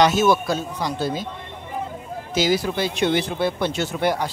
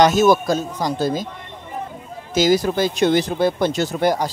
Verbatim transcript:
काही वक्कल सांगतोय मी, तेवीस रुपये, चोवीस रुपये, पंचवीस रुपये